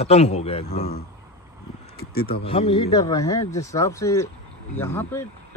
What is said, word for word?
खत्म हो गया एकदम। कितनी तबाही हम यही डर रहे हैं जिस हिसाब से यहाँ पे